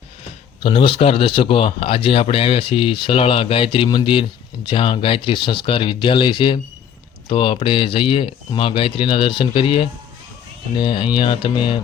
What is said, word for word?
તો નમસ્કાર દર્શકો, આજે આપણે આવ્યા છીએ સલાળા ગાયત્રી મંદિર, જ્યાં ગાયત્રી સંસ્કાર વિદ્યાલય છે. તો આપણે જઈએ, માં ગાયત્રીના દર્શન કરીએ. અને અહીંયા તમે